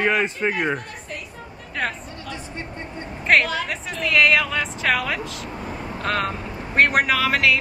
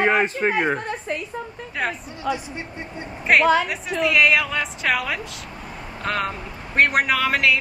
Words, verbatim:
You guys figure. You guys gonna say something? Yes. Okay, this is the A L S challenge. Um, we were nominated.